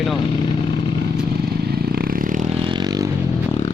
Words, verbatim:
No.